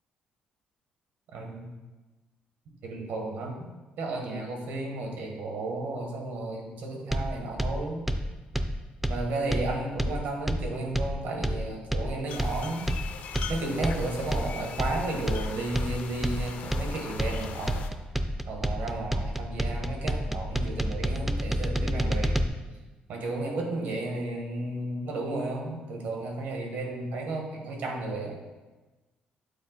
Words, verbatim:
Anh thì bình thường hả? Chắc ở nhà coi phim rồi chạy bộ rồi xong rồi chơi thể thao này nọ thôi. Mà cái này anh cũng quan tâm đến trường em không? Tại vì trường em nó nhỏ, mấy trường khác rồi sẽ có một ngoại khóa ví dụ đi đi, đi mấy cái event này nọ, rồi ra ngoài tham gia mấy cái hoạt động dự tình nguyện á, để để để mang về. Mà trường em ít như vậy thì nó đủ rồi không? Thường thường là tham gia event phải có phải có trăm người.